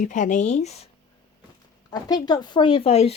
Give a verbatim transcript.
pennies. I picked up three of those